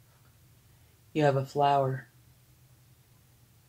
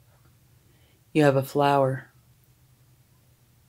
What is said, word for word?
You have a flower.